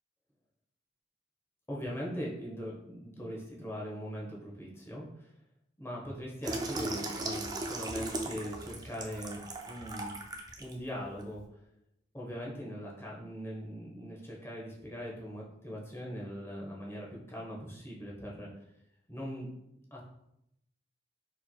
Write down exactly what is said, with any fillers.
Ovviamente i do dovresti trovare un momento propizio, ma potresti anche, mhmm, solamente cercare un un dialogo. Ovviamente nella ca nel nel cercare di spiegare le tue motivazioni nella maniera più calma possibile per non a